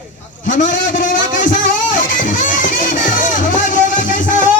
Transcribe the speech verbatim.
हमारा दरोगा कैसा हो, हमारा दरोगा कैसा हो।